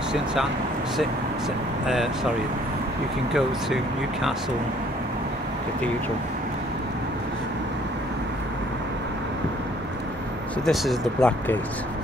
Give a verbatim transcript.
Saint-Anne, uh, sorry, you can go to Newcastle Cathedral. So this is the Black Gate.